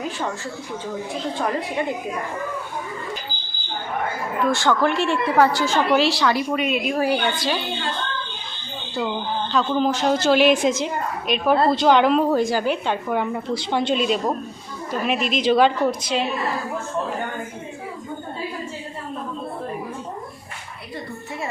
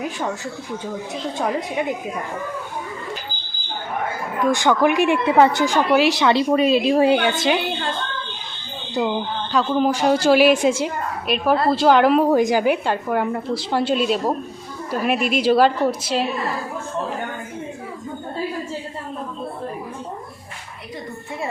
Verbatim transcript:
সরস্বতী পুজো হচ্ছে, তো চলো সেটা দেখতে থাকো। তো সকলকেই দেখতে পাচ্ছ, সকলেই শাড়ি পরে রেডি হয়ে গেছে। তো ঠাকুর মশাইও চলে এসেছে, এরপর পুজো আরম্ভ হয়ে যাবে, তারপর আমরা পুষ্পাঞ্জলি দেব। তো এখানে দিদি জোগাড় করছে।